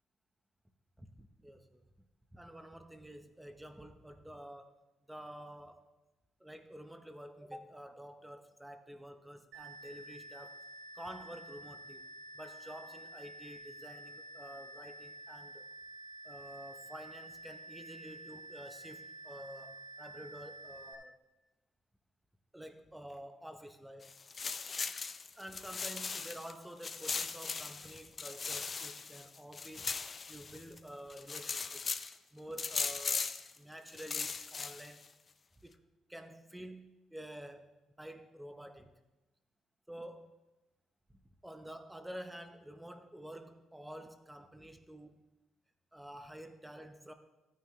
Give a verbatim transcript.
Yes, yes. And one more thing is example uh, the the like remotely working with uh, doctors, factory workers, and delivery staff can't work remotely, but jobs in I T, designing, uh, writing, and uh, finance can easily to uh, shift uh, hybrid or uh, like uh, office life. And sometimes there are also the questions of company culture. If an office you build a relationship more uh, naturally online, it can feel uh, bit robotic. So on the other hand, remote work allows companies to uh, hire talent from